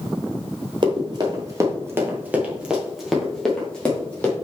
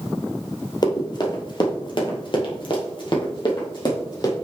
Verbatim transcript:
(no speech)